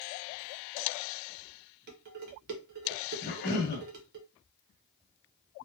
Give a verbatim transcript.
(no speech)